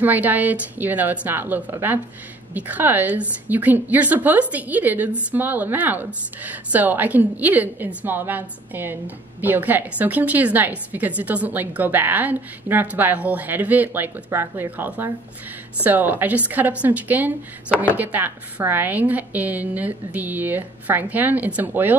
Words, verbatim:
my diet, even though it's not low FODMAP, because you can, you're supposed to eat it in small amounts. So I can eat it in small amounts and be okay. So kimchi is nice because it doesn't like go bad. You don't have to buy a whole head of it like with broccoli or cauliflower. So I just cut up some chicken. So I'm gonna get that frying in the frying pan in some oil.